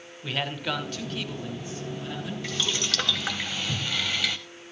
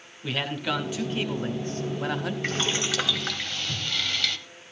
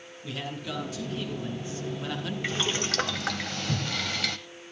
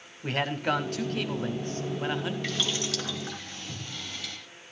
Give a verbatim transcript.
We hadn't gone two cable lengths when a hunter did.